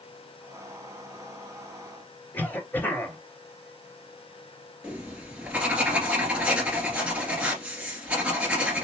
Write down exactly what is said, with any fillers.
(no speech)